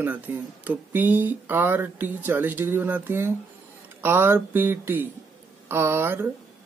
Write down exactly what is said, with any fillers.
बनाती हैं। तो पी आर टी चालीस डिग्री बनाती हैं, आर पी टी आर